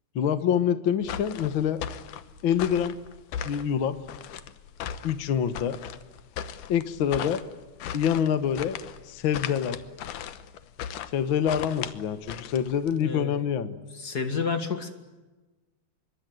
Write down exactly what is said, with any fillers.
Yulaflı omlet demişken mesela elli gram bir yulaf, üç yumurta, ekstra da yanına böyle sebzeler. Sebzeyle aran nasıl yani? Çünkü sebzede lif ee, önemli yani. Sebze ben çok